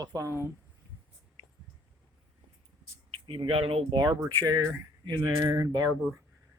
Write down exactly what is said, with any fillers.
telephone. Even got an old barber chair in there, and barber